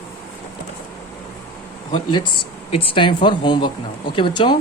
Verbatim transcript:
Let's it's time for homework now. Okay बच्चों।